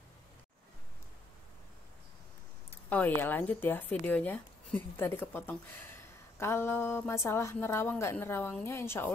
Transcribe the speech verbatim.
Oh iya, lanjut ya videonya. Tadi kepotong. Kalau masalah nerawang nggak nerawangnya, insya Allah